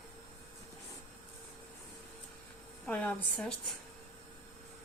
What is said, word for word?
Bayağı bir sert.